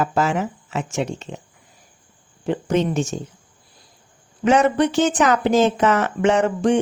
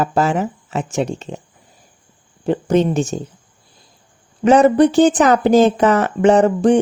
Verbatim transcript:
ചാപ്പാന അച്ചടിക്കുക, print ചെയ്യുക. Blurb K ചാപ്പനെ കാ blurb